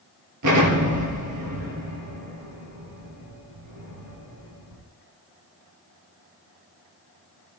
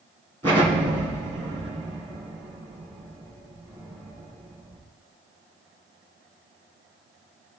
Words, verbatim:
(no speech)